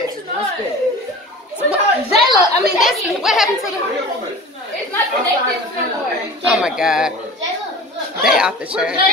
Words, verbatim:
Jayla, I mean, this is what happened to the. It's not connected to the. Oh my God. They off the track.